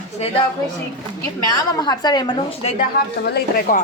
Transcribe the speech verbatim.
ꯁꯤꯗꯩꯗ ꯑꯩꯈꯣꯏꯁꯤ ꯒꯤꯐ ꯃꯌꯥꯝ ꯑꯃ ꯍꯥꯞꯆꯔꯦ ꯃꯅꯨꯡꯁꯤꯗꯩꯗ ꯍꯥꯞꯇꯕ ꯂꯩꯇ꯭ꯔꯦꯀꯣ